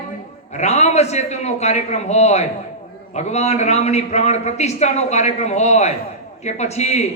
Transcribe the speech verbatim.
રામ સેતુનો કાર્યક્રમ હોય, ભગવાન રામની પ્રાણ પ્રતિષ્ઠાનો કાર્યક્રમ હોય કે પછી